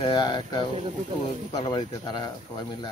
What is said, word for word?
একটা দোকান বাড়িতে তারা সবাই মিলে